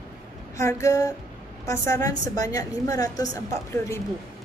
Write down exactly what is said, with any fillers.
Harga pasaran sebanyak lima ratus empat puluh ribu